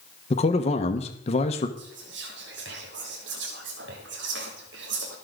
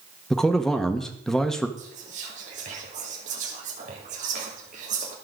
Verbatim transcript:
The coat of arms devised for